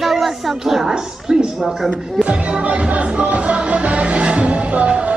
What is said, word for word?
That was so cute. Please welcome.